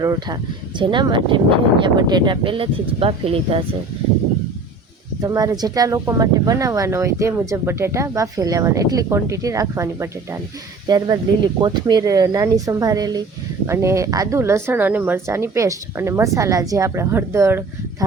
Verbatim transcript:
પરોઠા, જેના માટે મેં અહીંયા બટેટા પહેલેથી જ બાફી લીધા છે। તમારે જેટલા લોકો માટે બનાવવાના હોય તે મુજબ બટેટા બાફી લેવાના, એટલી ક્વોન્ટિટી રાખવાની બટેટાની। ત્યારબાદ લીલી કોથમીર નાની સંભારેલી અને આદું લસણ અને મરચાંની પેસ્ટ અને મસાલા જે આપણે હળદર